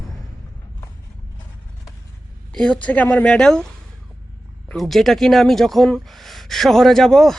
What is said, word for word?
এই হচ্ছে কি আমার মেডেল, যেটা কিনা আমি যখন শহরে যাব